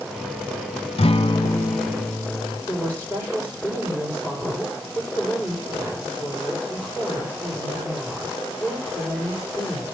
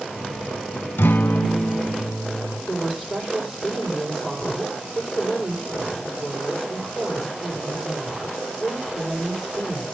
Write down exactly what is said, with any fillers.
There were special spinning wheel boxes with balloons attached to corn and corn and corn. When can I spin?